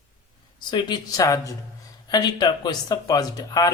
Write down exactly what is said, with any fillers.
So it is charged and it acquires the positive. R